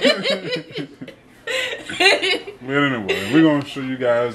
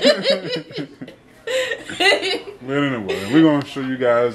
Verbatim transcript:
But anyway, we're gonna show you guys